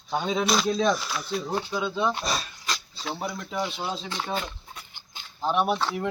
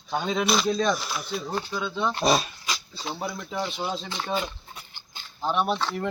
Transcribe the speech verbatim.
चांगली रनिंग केली असे रोज करत जा. शंभर मीटर सोळाशे मीटर आरामात इव्हेंट